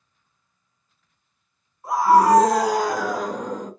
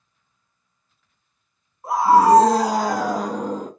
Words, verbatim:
(no speech)